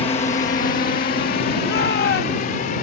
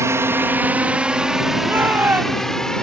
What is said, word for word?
(no speech)